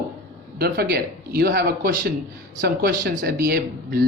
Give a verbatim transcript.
don't forget, you have a question, some questions at the